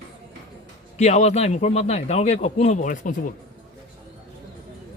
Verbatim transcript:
কি আৱাজ নাই মুখৰ মাত নাই ডাঙৰকৈ কওক কোন হ'ব ৰেছপন্সিবল